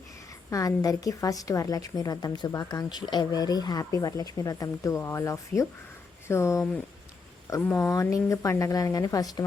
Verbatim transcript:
అందరికీ ఫస్ట్ వరలక్ష్మి వ్రతం శుభాకాంక్షలు. ఏ వెరీ హ్యాపీ వరలక్ష్మి వ్రతం to all of you. So morning పండగలు అనగానే ఫస్ట్